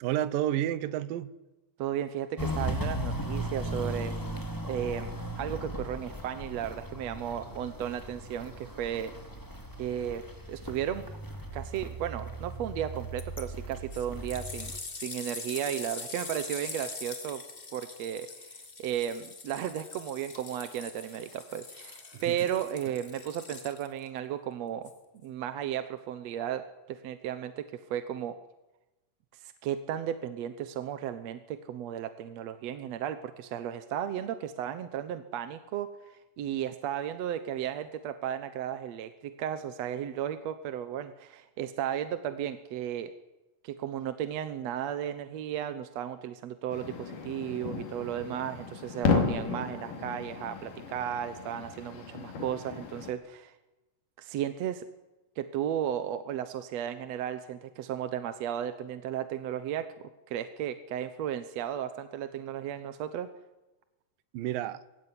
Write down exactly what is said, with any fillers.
Hola, ¿todo bien? ¿Qué tal tú? Todo bien, fíjate que estaba viendo las noticias sobre eh, algo que ocurrió en España y la verdad es que me llamó un montón la atención, que fue que estuvieron casi, bueno, no fue un día completo, pero sí casi todo un día sin, sin energía y la verdad es que me pareció bien gracioso porque eh, la verdad es como bien cómoda aquí en Latinoamérica, pues. Pero eh, me puse a pensar también en algo como más allá a profundidad, definitivamente, que fue como qué tan dependientes somos realmente como de la tecnología en general, porque o sea, los estaba viendo que estaban entrando en pánico y estaba viendo de que había gente atrapada en las gradas eléctricas, o sea, es ilógico, pero bueno, estaba viendo también que, que como no tenían nada de energía, no estaban utilizando todos los dispositivos y todo lo demás, entonces se reunían más en las calles a platicar, estaban haciendo muchas más cosas, entonces ¿sientes que tú o, o la sociedad en general sientes que somos demasiado dependientes de la tecnología? ¿Crees que, que ha influenciado bastante la tecnología en nosotros? Mira,